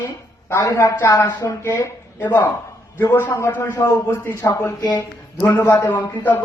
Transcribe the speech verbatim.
কালীঘাট চার আসনকে এবং যুব সংগঠন সহ উপস্থিত সকলকে ধন্যবাদ এবং কৃতজ্ঞতা